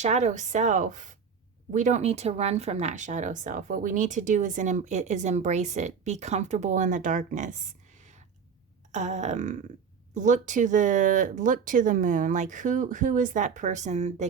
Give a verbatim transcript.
shadow self, we don't need to run from that shadow self. What we need to do is, in, is embrace it, be comfortable in the darkness. Um, look to the, look to the moon. Like who, who is that person that